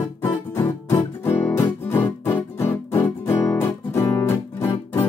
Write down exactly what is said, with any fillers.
(no speech)